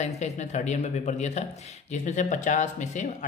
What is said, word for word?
science का इसने third year में पेपर दिया था, जिसमें से पचास में से